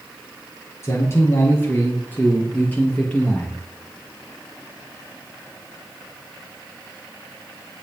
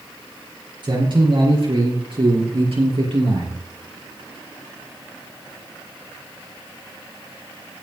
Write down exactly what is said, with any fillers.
seventeen ninety-three to eighteen fifty-nine.